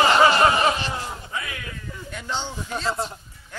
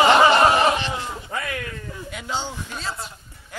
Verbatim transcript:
En dan, Geert?